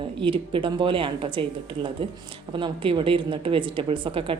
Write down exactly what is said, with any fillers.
ഇരിപ്പിടം പോലെയാണ് കേട്ടോ ചെയ്തിട്ടുള്ളത്. അപ്പോൾ നമുക്ക് ഇവിടെ ഇരുന്നിട്ട് വെജിറ്റബിൾസൊക്കെ കട്ട്